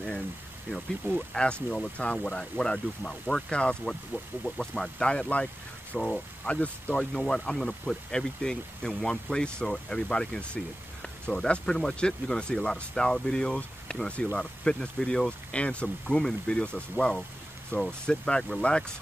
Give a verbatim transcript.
And you know, people ask me all the time what I what I do for my workouts, what, what, what what's my diet like. So I just thought, you know what, I'm gonna put everything in one place so everybody can see it. So that's pretty much it. You're gonna see a lot of style videos, you're gonna see a lot of fitness videos, and some grooming videos as well. So sit back, relax,